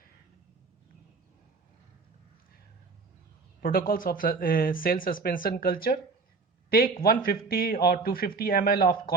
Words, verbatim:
Protocols of uh, cell suspension culture. Take one hundred fifty or two hundred fifty milliliters of